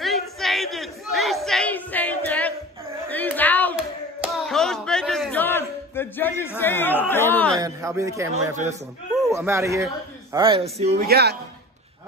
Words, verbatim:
He saved it. He saved, he saved it. He's out. Coach Baker's gone. The judges saved. Cameraman. I'll be the cameraman for this one. Woo, I'm out of here. All right, let's see what we got.